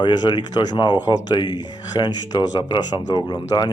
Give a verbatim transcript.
Jeżeli ktoś ma ochotę i chęć, to zapraszam do oglądania.